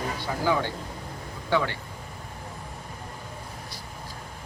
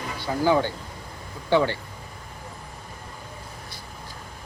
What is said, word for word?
ಸಣ್ಣ ವಡೆ, ಪುಟ್ಟ ವಡೆ.